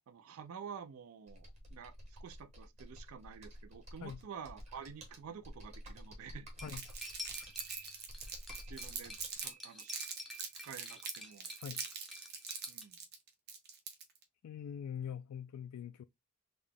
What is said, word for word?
あの花はもうな少し経ったら捨てるしかないですけど、穀物は周りに配ることができるので、はい、自分であの使えなくても、はい、うん、うーん、いや本当に勉強